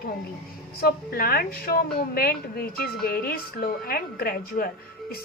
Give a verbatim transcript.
होंगी. So plants show movement which is very slow and gradual.